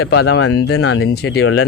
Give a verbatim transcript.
இப்போ தான் வந்து நான் அந்த இனிஷியேட்டிவில்